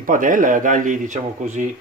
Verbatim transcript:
padella e a dargli, diciamo così,